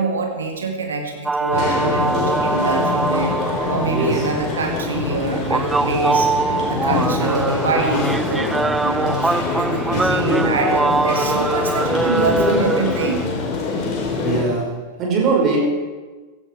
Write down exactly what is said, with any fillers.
what nature can actually do in uh, maybe another country or other place, a culture, environment. I guess that's a beautiful thing. Yeah. And you know, late